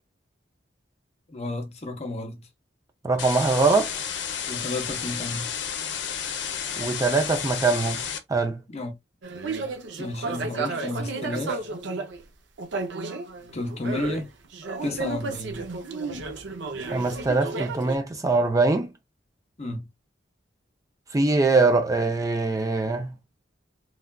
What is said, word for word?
غلط، رقم غلط. رقم واحد غلط. وثلاثة في مكانهم. وثلاثة في مكانهم. حلو. اه. تلتمية تسعة وأربعين. خمسة آلاف تلتمية تسعة وأربعين. في آه،